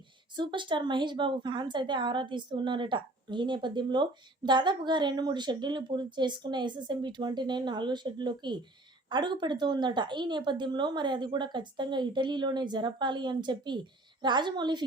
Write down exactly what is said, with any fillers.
Super star Mahesh Babu fans అయితే ఆరా తీస్తూ ఉన్నారట. ఈ నేపథ్యంలో దాదాపుగా రెండు మూడు షెడ్యూళ్లు పూర్తి చేసుకున్న ఎస్ఎస్ఎంబి ట్వంటీ నైన్ నాలుగో షెడ్యూల్లోకి అడుగు పెడుతూ ఉందట. ఈ నేపథ్యంలో మరి అది కూడా ఖచ్చితంగా ఇటలీలోనే జరపాలి అని చెప్పి రాజమౌళి